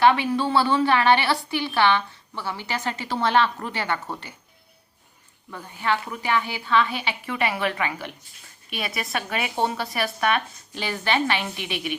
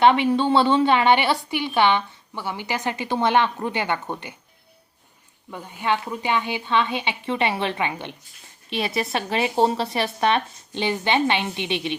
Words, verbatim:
त्या बिंदूमधून जाणारे असतील का? बघा मी त्यासाठी तुम्हाला आकृत्या दाखवते. बघा ह्या आकृत्या आहेत. हा आहे ॲक्यूट अँगल ट्रायंगल की ह्याचे सगळे कोन कसे असतात? लेस दॅन नाईंटी डिग्री.